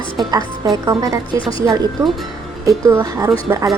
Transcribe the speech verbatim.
aspek-aspek kompetensi sosial itu itu harus berada